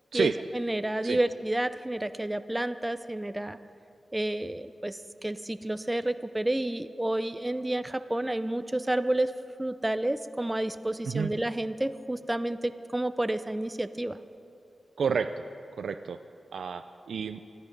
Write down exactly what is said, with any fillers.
Y eso Sí, genera sí. diversidad, genera que haya plantas, genera, eh, pues, que el ciclo se recupere, y hoy en día en Japón hay muchos árboles frutales como a disposición de Ujú. la gente, justamente como por esa iniciativa. Correcto, correcto. Ah, y